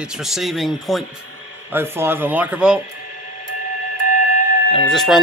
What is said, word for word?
It's receiving zero point zero five a microvolt, and we'll just run